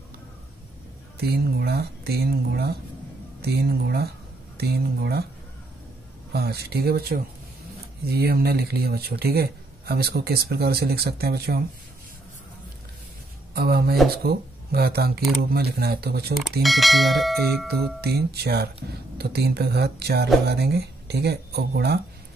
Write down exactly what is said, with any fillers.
तीन गुणा तीन गुणा तीन गुणा तीन गुणा पाँच। ठीक है बच्चों, ये हमने लिख लिया बच्चों। ठीक है, अब इसको किस प्रकार से लिख सकते हैं बच्चों हम, अब हमें इसको घातांकीय रूप में लिखना है। तो बच्चों तीन कितनी बार है, एक दो तीन चार, तो तीन पे घात चार लगा देंगे। ठीक है, और गुणा